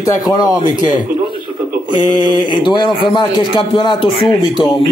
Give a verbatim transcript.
economiche e, e dovevano fermare anche il campionato subito.